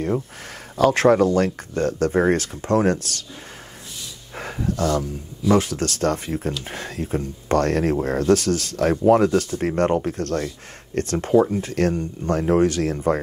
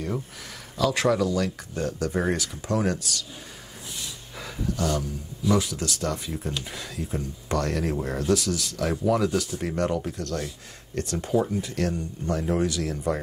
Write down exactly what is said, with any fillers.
you. I'll try to link the, the various components. Um, most of the stuff you can you can buy anywhere. This is I wanted this to be metal because I it's important in my noisy environment.